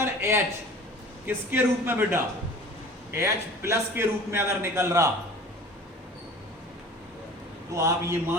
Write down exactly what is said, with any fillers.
H किसके रूप में बेटा, H प्लस के रूप में अगर निकल रहा तो आप ये मान